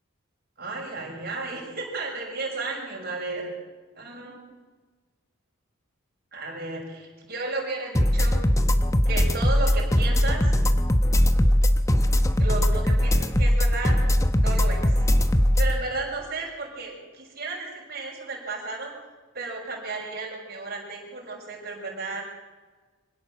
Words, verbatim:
Ay, ay, ay, de diez años, a ver. Ajá. A ver, yo le hubiera dicho que todo lo que piensas, lo, lo que piensas que es verdad, no lo es. Pero en verdad no sé, porque quisiera decirme eso del pasado, pero cambiaría lo que ahora tengo, no sé, pero en verdad